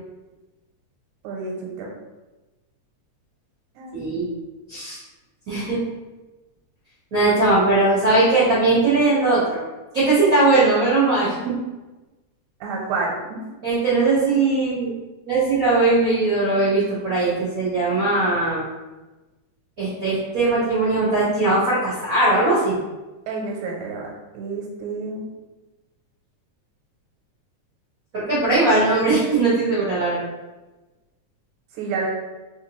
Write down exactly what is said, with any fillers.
Pollito. Sí. Nada, chama, pero ¿sabes qué? También tienen otro. Que este sí está bueno, menos mal. Ajá, ¿cuál? Este, no sé si, no sé si lo habéis leído o lo habéis visto por ahí, que se llama, este, este matrimonio está destinado a fracasar o algo así. En el centro. Este. Creo que por ahí va el nombre, no estoy segura, la verdad. Sí, ya.